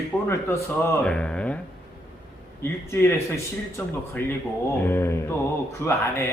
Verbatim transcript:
본을 떠서 네. 일주일에서 십 일 정도 걸리고 네. 또 그 안에